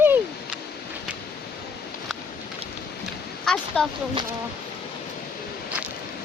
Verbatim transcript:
Astagfirullah.